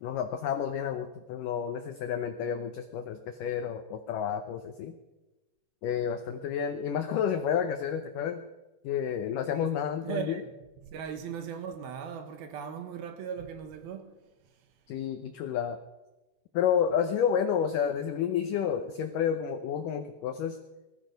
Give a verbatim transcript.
nos la pasábamos bien a gusto, pues no necesariamente había muchas cosas que hacer o, o trabajos así. Eh, bastante bien, y más cuando se fue de vacaciones, ¿te acuerdas? Que no hacíamos nada antes de ir. Sí, ahí sí no hacíamos nada, porque acabamos muy rápido lo que nos dejó. Sí, qué chulada. Pero ha sido bueno, o sea, desde un inicio siempre como, hubo como que cosas